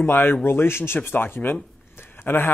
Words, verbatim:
my relationships document, and I have